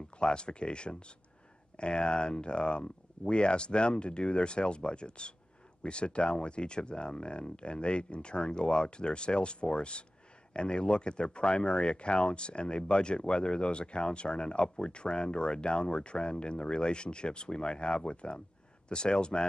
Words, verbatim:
classifications, and um, we ask them to do their sales budgets. We sit down with each of them, and, and they in turn go out to their sales force, and they look at their primary accounts, and they budget whether those accounts are in an upward trend or a downward trend in the relationships we might have with them. The sales manager